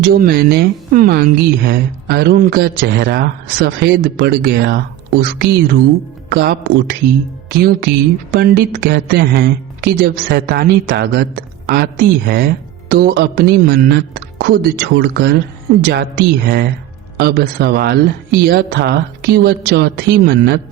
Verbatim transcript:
जो मैंने मांगी है। अरुण का चेहरा सफेद पड़ गया, उसकी रूह कांप उठी, क्योंकि पंडित कहते हैं कि जब शैतानी ताकत आती है तो अपनी मन्नत खुद छोड़कर जाती है। अब सवाल यह था कि वह चौथी मन्नत